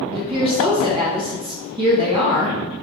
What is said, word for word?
It appears Sosa at us. It's, here they are.